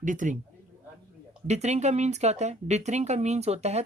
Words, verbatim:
Dithering. Dithering का means क्या होता है? डिथरिंग का मीन्स होता है